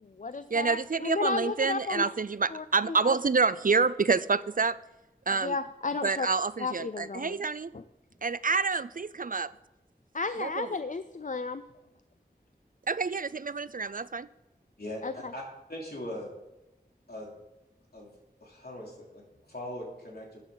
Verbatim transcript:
What is yeah, that? No, just hit me up on LinkedIn and I'll send you my, I'm, I won't send it on here because fuck this app. Um, yeah, I don't But I'll, I'll send you a, hey, Tony. And Adam, please come up. I have an Instagram. Okay, yeah, just hit me up on Instagram. That's fine. Yeah, okay. I, I sent you a, a, a, how do I say it? Like follow or connect